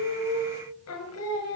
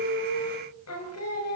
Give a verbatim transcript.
I'm good.